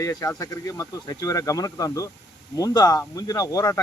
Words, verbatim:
ಶಾಸಕರಿಗೆ ಮತ್ತು ಸಚಿವರ ಗಮನಕ್ಕೆ ತಂದು ಮುಂದ ಮುಂದಿನ ಹೋರಾಟ